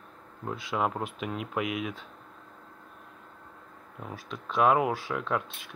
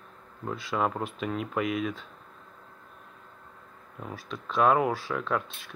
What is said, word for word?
Больше она просто не поедет. Потому что хорошая карточка.